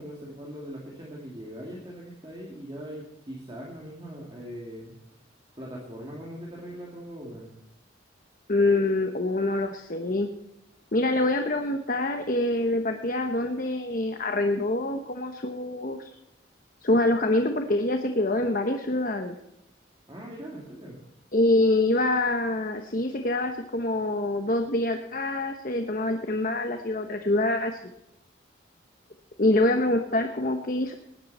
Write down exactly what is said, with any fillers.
Con este informe de la fecha en la que llega y está registrada y ya quizás la misma eh, plataforma con la que te arregla todo ahora. Mm, oh, no lo sé. Mira, le voy a preguntar eh, de partida dónde eh, arrendó como sus, sus alojamientos, porque ella se quedó en varias ciudades. Ah, mira, súper. Y iba, sí, se quedaba así como dos días acá, se tomaba el tren bala, se iba a otra ciudad, así. Y le voy a preguntar cómo que hizo.